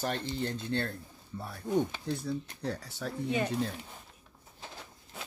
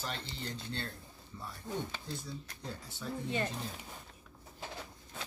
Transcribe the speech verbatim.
S I E Engineering. My, ooh, is them? Yeah, S I E yeah. Engineering.